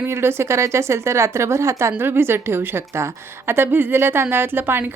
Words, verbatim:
पनीर डोसे करायचे असेल तर रात्रभर हा तांदूळ भिजत ठेवू शकता। आता भिजलेल्या तांदळातलं पाणी